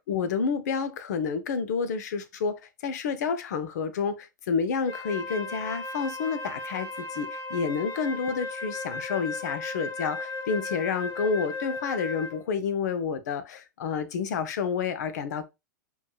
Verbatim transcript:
我的目标可能更多的是说，在社交场合中，怎么样可以更加放松地打开自己，也能更多地去享受一下社交，并且让跟我对话的人不会因为我的，呃，谨小慎微而感到